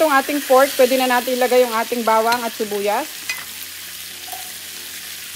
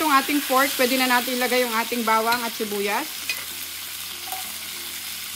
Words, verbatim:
Yung ating pork, pwede na natin ilagay yung ating bawang at sibuyas.